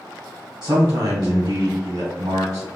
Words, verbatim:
Sometimes, indeed, he left marks